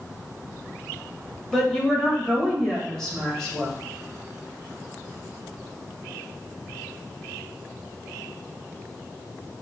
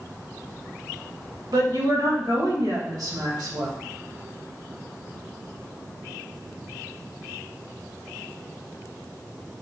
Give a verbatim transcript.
But you are not going yet, Miss Maxwell.